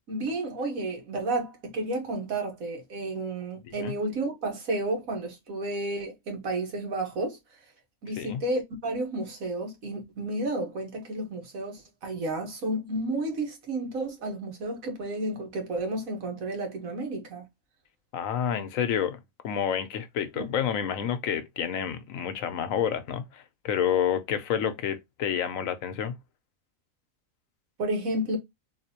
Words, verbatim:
Bien, oye, ¿verdad? Quería contarte, en, en mi Dime. último paseo, cuando estuve en Países Bajos, Sí, visité varios museos y me he dado cuenta que los museos allá son muy distintos a los museos que pueden, enco- que podemos encontrar en Latinoamérica. ah, en serio, ¿cómo en qué aspecto? Bueno, me imagino que tienen muchas más obras, ¿no? Pero, ¿qué fue lo que te llamó la atención? Por ejemplo,